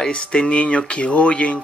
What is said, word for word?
a este niño que oye en